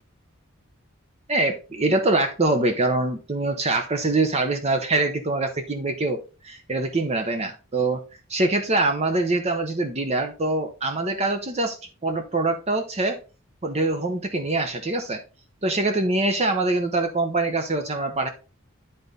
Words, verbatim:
হ্যাঁ, এটা তো রাখতে হবে, কারণ তুমি হচ্ছে আফটার সার্জারি সার্ভিস না চাইলে কি তোমার কাছে কিনবে কেউ? এটা তো কিনবে না, তাই না? তো সেক্ষেত্রে আমাদের যেহেতু আমরা যেহেতু ডিলার, তো আমাদের কাজ হচ্ছে জাস্ট প্রোডাক্টটা হচ্ছে হোম থেকে নিয়ে আসা, ঠিক আছে? তো সেক্ষেত্রে নিয়ে এসে আমাদের কিন্তু তাহলে কোম্পানির কাছে হচ্ছে আমরা পাঠাই।